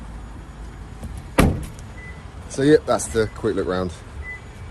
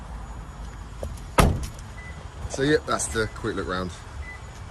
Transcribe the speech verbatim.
So yeah, that's the quick look round.